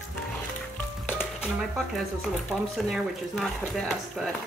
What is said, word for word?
You know, my bucket has those little bumps in there, which is not the best, but